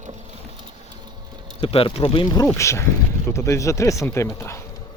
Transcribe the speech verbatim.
Тепер пробуємо грубше. Тут десь вже три сантиметри.